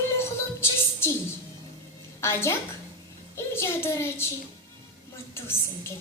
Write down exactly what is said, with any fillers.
Хлопчастій. А як ім'я, до речі? Матусеньки